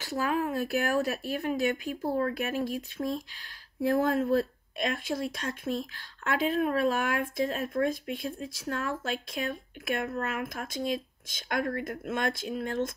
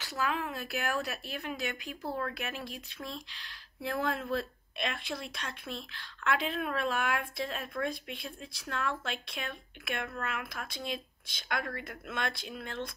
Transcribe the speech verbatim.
long ago that even though people were getting used to me, no one would actually touch me. I didn't realize this at first because it's not like kids go around touching each other that much in middle school.